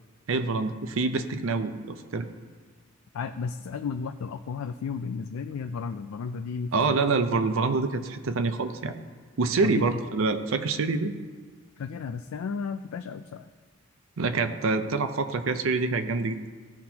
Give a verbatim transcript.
هي الفالندا، وفي بيست كناو لو فاكر. ع- بس اجمد واحده واقوى واحده فيهم بالنسبه لي هي الفرندا. الفرندا دي اه لا لا، الف- الفالندا دي كانت في حته تانيه خالص يعني. وسيري برضه خلي بالك، فاكر سيري دي؟ فاكرها، بس انا ما بحبهاش قوي بصراحه. لا كانت تلعب فتره كده، سيري دي كانت جامده جدا.